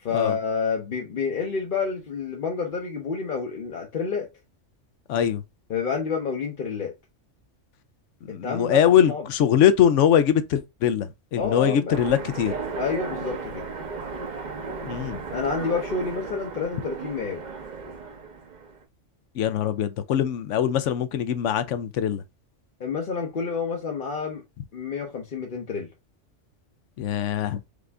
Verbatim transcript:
اه. فبينقل لي بقى البنجر ده، بيجيبوا لي مول... تريلات. ايوه. فبيبقى عندي بقى مقاولين تريلات. التعامل معاهم المقاول صعب. شغلته ان هو يجيب التريلا، ان هو اه اه يجيب ما- تريلات كتير. ايوه بالظبط كده. امم انا عندي بقى في شغلي مثلا تلاتة وتلاتين مقاول. يا نهار ابيض، ده كل مقاول مثلا ممكن يجيب معاه كام تريلا؟ مثلا كل ما هو مثلا معاه مية وخمسين ميتين تريلا. ياه.